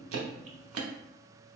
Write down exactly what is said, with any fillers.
(no speech)